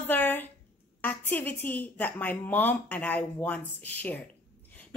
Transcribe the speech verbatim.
Another activity that my mom and I once shared.